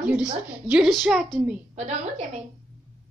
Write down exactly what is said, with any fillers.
You're, dis you're distracting me. But don't look at me.